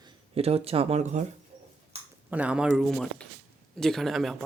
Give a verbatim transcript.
এটা হচ্ছে আমার ঘর, মানে আমার রুম আর কি, যেখানে আমি আপাতত